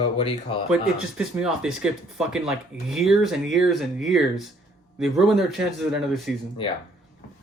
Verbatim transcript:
But what do you call it? But um, it just pissed me off. They skipped fucking like years and years and years. They ruined their chances at another season. Yeah.